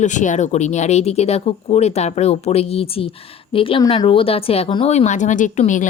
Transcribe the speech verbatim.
শেয়ারও করিনি। আর এইদিকে দেখো করে তারপরে ওপরে গিয়েছি, দেখলাম না রোদ আছে এখনও, ওই মাঝে মাঝে একটু মেঘলা